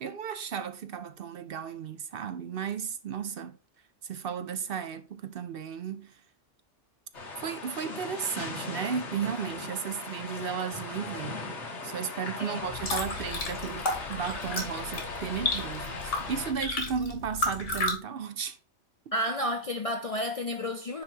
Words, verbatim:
Eu não achava que ficava tão legal em mim, sabe? Mas, nossa, você falou dessa época também. Foi, foi interessante, né? E realmente, essas trends, elas vão e vêm. Só espero que não volte aquela trend daquele batom rosa tenebroso. Isso daí ficando no passado pra mim tá ótimo. Ah, não, aquele batom era tenebroso